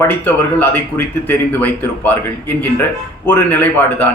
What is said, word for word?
படித்தவர்கள் அதை குறித்து தெரிந்து வைத்திருப்பார்கள் என்கின்ற ஒரு நிலைப்பாடுதான்